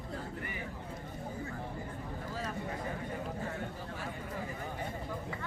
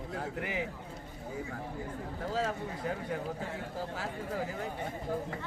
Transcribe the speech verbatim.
रात्री